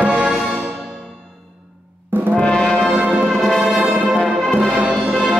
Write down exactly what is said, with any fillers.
(no speech)